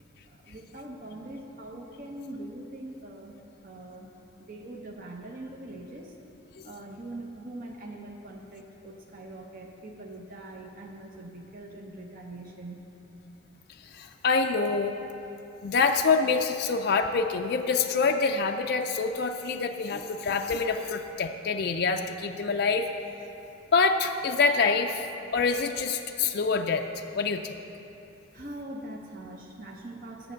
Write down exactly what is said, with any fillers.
Without boundaries, how can do you think uh, uh, they would wander into villages? Uh, human, human animal conflict would skyrocket, people would die, animals would be killed in retaliation. I know. That's what makes it so heartbreaking. We have destroyed their habitat so thoughtfully that we have to trap them in a protected areas to keep them alive. But is that life or is it just slower death? What do you think? Oh, that's harsh. National parks have